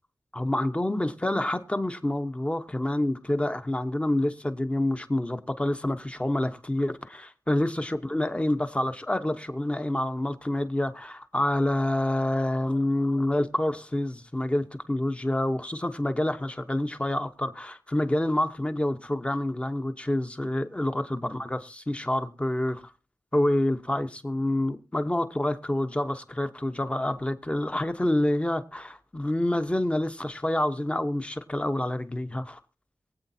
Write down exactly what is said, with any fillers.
هم عندهم بالفعل، حتى مش موضوع كمان كده، احنا عندنا من لسه الدنيا مش مظبطه، لسه ما فيش عملاء كتير. لسه شغلنا قايم بس على ش... اغلب شغلنا قايم على المالتي ميديا، على م، الكورسز في مجال التكنولوجيا، وخصوصا في مجال احنا شغالين شويه اكتر في مجال المالتي ميديا والبروجرامينج لانجويجز، لغات البرمجه، سي شارب والبايثون، مجموعة لغات وجافا سكريبت وجافا ابلت، الحاجات اللي هي ما زلنا لسه شوية عاوزين نقوم الشركة الأول على رجليها.